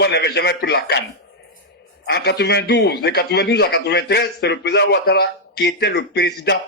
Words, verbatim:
on n'avait jamais pris la canne. En quatre-vingt-douze, de quatre-vingt-douze à quatre-vingt-treize, c'est le président Ouattara qui était le président